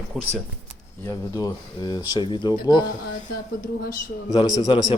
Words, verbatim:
В курсі. Я веду ще й відеоблог. А, а та подруга, що... Зараз, зараз я